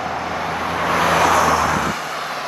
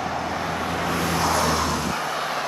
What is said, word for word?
(no speech)